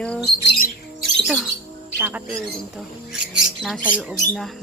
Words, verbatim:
Ito, kakatail din to. Nasa loob na.